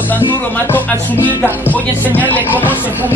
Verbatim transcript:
Tan duro, mato al su nigga. Voy a enseñarle cómo se fuma.